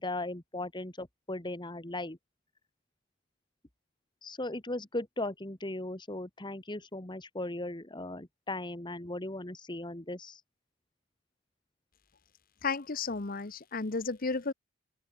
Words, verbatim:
the importance of food in our life. So it was good talking to you. So thank you so much for your uh, time, and what do you want to say on this? Thank you so much. And this is a beautiful